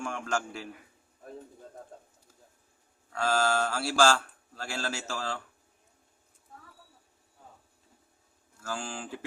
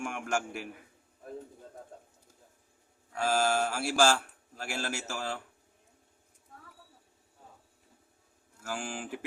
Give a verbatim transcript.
mga vlog din. Uh, ang iba, lagyan lang nito ano, ng